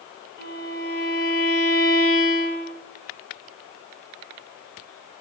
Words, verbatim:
(no speech)